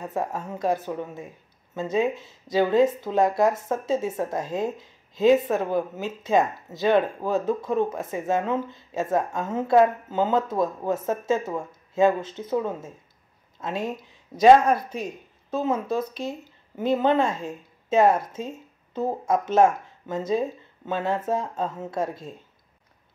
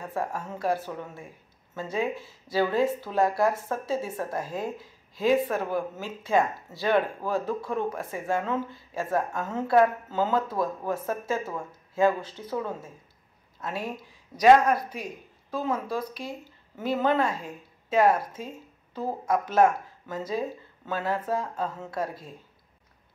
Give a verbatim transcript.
ह्याचा अहंकार सोडून दे. म्हणजे जेवढे स्थूलाकार सत्य दिसत आहे हे सर्व मिथ्या, जड व दुःखरूप असे जाणून याचा अहंकार, ममत्व व सत्यत्व ह्या गोष्टी सोडून दे. आणि ज्या अर्थी तू म्हणतोस की मी मन आहे त्या अर्थी तू आपला म्हणजे मनाचा अहंकार घे.